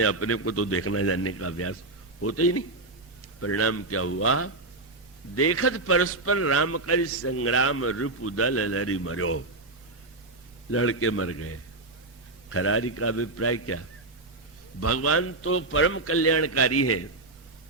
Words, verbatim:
अपने को तो देखना जानने का अभ्यास होता ही नहीं। परिणाम क्या हुआ? देखत परस्पर राम कर संग्राम रूप दल लरी मरो, लड़के मर गए। खरारी का अभिप्राय क्या? भगवान तो परम कल्याणकारी है